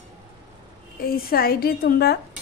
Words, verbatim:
এই সাইডে তোমরা